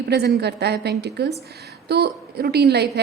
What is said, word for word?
Represent करता है pentacles. तो रूटीन लाइफ है।